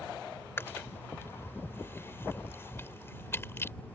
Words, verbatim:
(no speech)